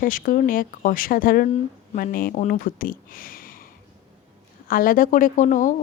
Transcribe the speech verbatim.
বিশ্বাস করুন এক অসাধারণ মানে অনুভূতি। আলাদা করে কোনো